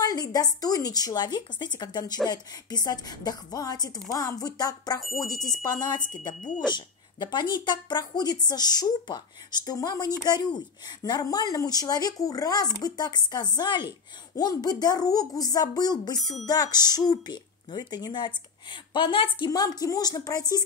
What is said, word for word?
нормальный, достойный человек, знаете, когда начинает писать, да хватит вам, вы так проходитесь по-нацки, да боже, да по ней так проходится шупа, что мама не горюй. Нормальному человеку раз бы так сказали, он бы дорогу забыл бы сюда к шупе. Но это не Надька. По Надьке мамке можно пройтись